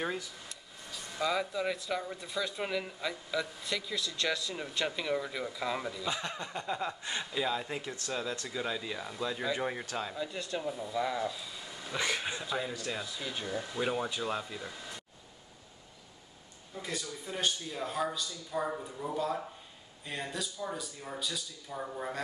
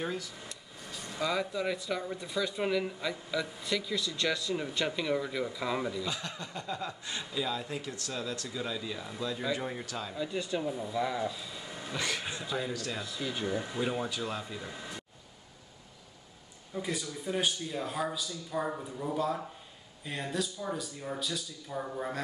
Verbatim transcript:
series? I thought I'd start with the first one, and I, I take your suggestion of jumping over to a comedy. Yeah, I think it's uh, that's a good idea. I'm glad you're I, enjoying your time. I just don't want to laugh. I understand. Procedure. We don't want you to laugh either. Okay, so we finished the uh, harvesting part with the robot, and this part is the artistic part where I'm